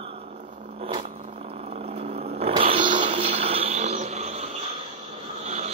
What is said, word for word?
(no speech)